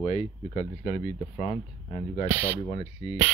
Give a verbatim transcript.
way because it's going to be the front, and you guys probably want to see